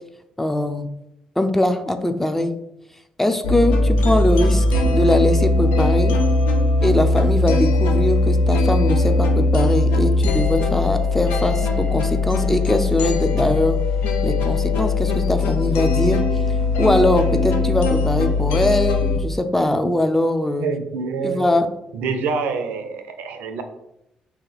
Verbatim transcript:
euh, un plat à préparer, est-ce que tu prends le risque de la laisser préparer et la famille va découvrir que ta femme ne sait pas préparer et tu devrais fa faire face aux conséquences? Et quelles seraient d'ailleurs les conséquences? Qu'est-ce que ta famille va dire? Ou alors peut-être tu vas préparer pour elle, je ne sais pas, ou alors euh, tu Euh, vas... Déjà, euh,